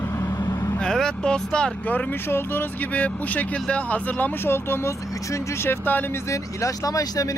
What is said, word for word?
Evet dostlar, görmüş olduğunuz gibi bu şekilde hazırlamış olduğumuz üçüncü şeftalimizin ilaçlama işlemini